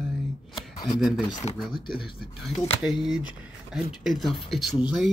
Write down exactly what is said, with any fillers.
And then there's the relative, there's the title page, and it's, a, it's laid